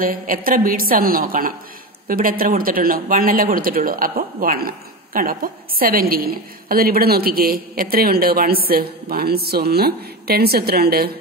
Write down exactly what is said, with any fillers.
എത്ര ബീഡ്സ് ആണെന്ന് നോക്കണം. അപ്പൊ ഇവിടെ എത്ര കൊടുത്തിട്ടുണ്ട്? വൺ അല്ല കൊടുത്തിട്ടുള്ളൂ. അപ്പൊ വണ്ണ് കണ്ടോ. അപ്പൊ സെവൻറ്റീന്. അതുപോലെ ഇവിടെ നോക്കിക്കേ, എത്രയുണ്ട് വൺസ്? വൺസ് ഒന്ന്. ടെൻസ് എത്ര ഉണ്ട്?